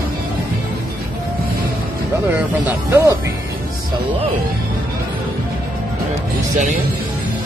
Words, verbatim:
Brother from the Philippines. Hello. He's setting it.